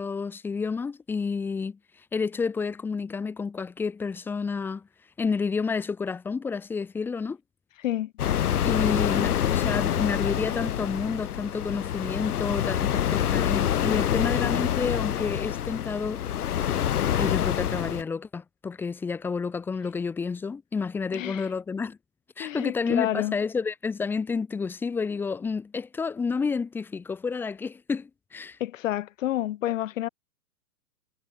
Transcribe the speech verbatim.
los idiomas y el hecho de poder comunicarme con cualquier persona en el idioma de su corazón, por así decirlo, ¿no? Sí. Y me, o sea, me abriría tantos mundos, tanto conocimiento, tantas cosas. Y el tema de la mente, aunque es tentador, pues yo creo que acabaría loca. Porque si ya acabo loca con lo que yo pienso, imagínate con lo de los demás. Porque también me pasa Claro. eso de pensamiento intrusivo y digo, "Mm, esto no me identifico, fuera de aquí". Exacto. Pues imagina